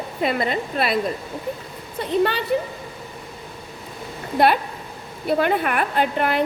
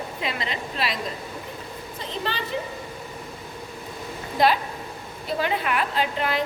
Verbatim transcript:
femoral triangle. Okay, so imagine that you're going to have a triangle